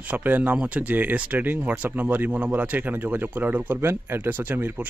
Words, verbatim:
শপের নাম হচ্ছে J S trading. WhatsApp number, imo number আছে, এখানে যোগাযোগ করে অর্ডার করবেন। অ্যাড্রেস হচ্ছে মিরপুর